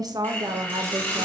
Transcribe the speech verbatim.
Saw that or had this